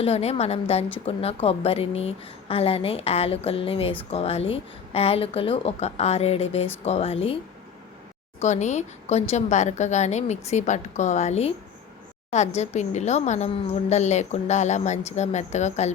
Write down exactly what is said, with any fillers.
అందులోనే మనం దంచుకున్న కొబ్బరిని అలానే యాలకులని వేసుకోవాలి. యాలకులు ఒక ఆరేడు వేసుకోవాలి. కొని కొంచెం బరకగానే మిక్సీ పట్టుకోవాలి. సజ్జ పిండిలో మనం ఉండలు లేకుండా అలా మంచిగా మెత్తగా కలిపి